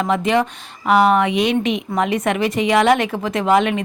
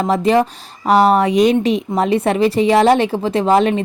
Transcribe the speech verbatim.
మధ్య ఏంటి మళ్ళీ సర్వే చేయాలా లేకపోతే వాళ్ళని